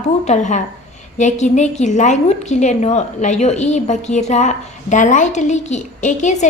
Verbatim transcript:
Abu Talha yakine ki laingut kile no layo i bakira dalai tali ki eke